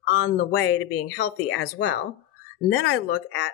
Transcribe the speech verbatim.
on the way to being healthy as well. And then I look at